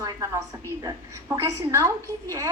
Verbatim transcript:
da nossa vida. Porque senão o que vier